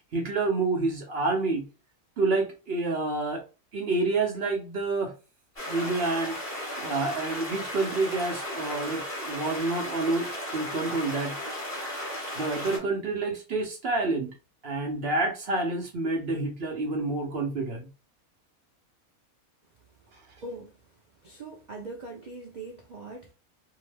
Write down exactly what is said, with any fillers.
Hitler moved his army to like uh, in areas like the England uh, and which country has uh, like, was not allowed to control that the other country like stays silent, and that silence made the Hitler even more confident. Oh, so other countries they thought